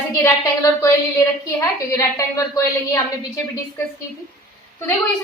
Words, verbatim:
जैसे कि रेक्टेंगुलर कोयल ले रखी है, क्योंकि रेक्टेंगुलर कोयल ये हमने पीछे भी डिस्कस की थी। तो देखो